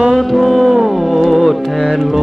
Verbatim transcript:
thô thẹn